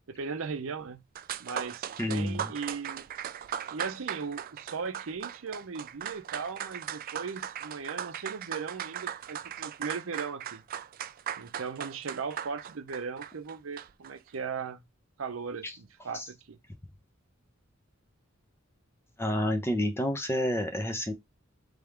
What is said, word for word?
dependendo da região, né? Mas tem hum. e, e assim, o, o sol é quente ao meio-dia e tal, mas depois de manhã, não sei no verão ainda, vai ser o primeiro verão aqui. Então quando chegar o forte do verão, que eu vou ver como é que é a calor, assim, de fato aqui. Ah, entendi. Então você é recente